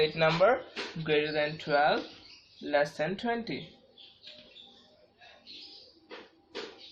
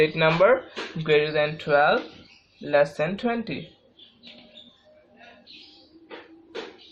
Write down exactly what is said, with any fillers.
Digit number greater than twelve, less than twenty.